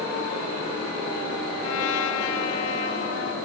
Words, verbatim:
(no speech)